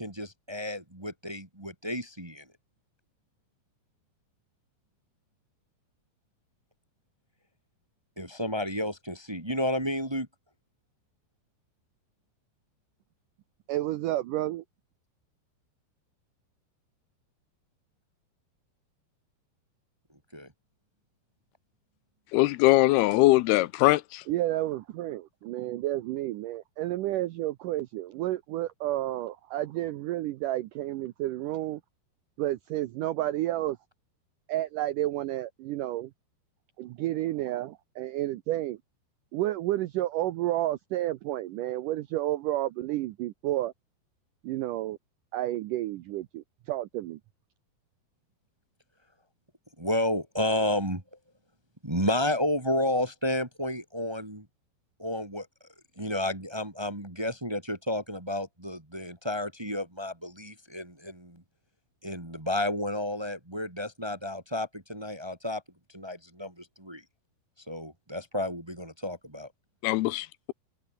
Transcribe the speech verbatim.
and just add what they what they see in it. If somebody else can see, you know what I mean, Luke? Hey, what's up, brother? Okay. What's going on? Who was that, Prince? Yeah, that was Prince, man. That's me, man. And let me ask you a question. What, what, uh, I just really like came into the room, but since nobody else act like they want to, you know, get in there and entertain, what, what is your overall standpoint, man? What is your overall belief before, you know, I engage with you? Talk to me. Well, um, my overall standpoint on on what, you know, I, I'm I'm guessing that you're talking about the, the entirety of my belief in in in the Bible and all that. We're that's not our topic tonight. Our topic tonight is Numbers three, so that's probably what we're going to talk about. Numbers.